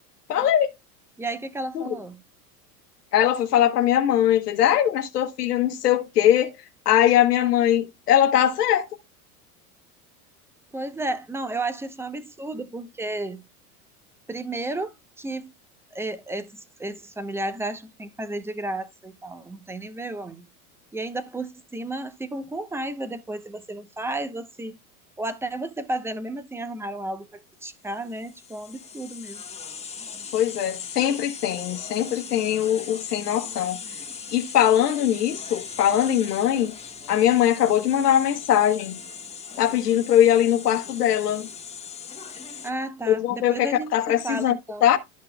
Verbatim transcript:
Falei. E aí, o que que ela falou? Aí ela foi falar pra minha mãe, fez, ai, mas tua filha não sei o quê. Aí a minha mãe, ela tá certa. Pois é, não, eu acho isso um absurdo, porque primeiro que é, esses, esses familiares acham que tem que fazer de graça e tal, não tem nem vergonha. E ainda por cima ficam com raiva depois se você não faz, ou se ou até você fazendo, mesmo assim arrumaram algo para criticar, né? Tipo, é um absurdo mesmo. Pois é, sempre tem, sempre tem o, o sem noção. E falando nisso, falando em mãe, a minha mãe acabou de mandar uma mensagem, tá pedindo para eu ir ali no quarto dela. Ah, tá. Eu vou ver o que, é que ela tá precisando, fala, então. Tá?